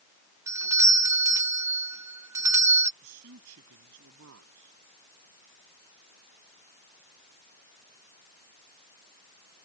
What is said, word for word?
Stew chickens or birds?